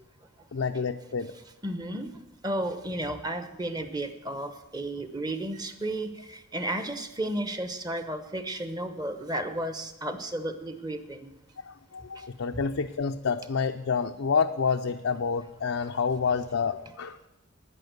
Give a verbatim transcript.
neglected. Mm-hmm. Oh, you know, I've been a bit of a reading spree, and I just finished a historical fiction novel that was absolutely gripping. Historical fictions, that's my jam. What was it about and how was the